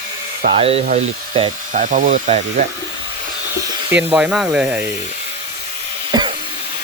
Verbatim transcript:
สายไฮลิกแตกสายพาวเวอร์แตกอีกแล้วเปลี่ยนบ่อยมากเลยไอ้